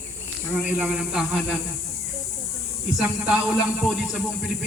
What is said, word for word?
nangangailangan ng tahanan. Isang tao lang po dito sa buong Pilipinas